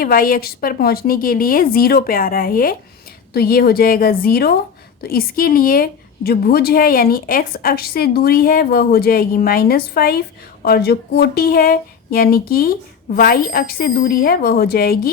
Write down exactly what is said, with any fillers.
Y अक्ष पर पहुंचने के लिए ज़ीरो पे आ रहा है ये, तो ये हो जाएगा ज़ीरो। तो इसके लिए जो भुज है यानी एक्स अक्ष से दूरी है वह हो जाएगी माइनस फाइव, और जो कोटि है यानी कि वाई अक्ष से दूरी है वह हो जाएगी